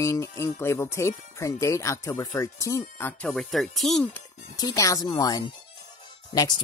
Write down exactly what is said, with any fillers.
ink label tape, print date October thirteenth, October thirteenth, two thousand one. Next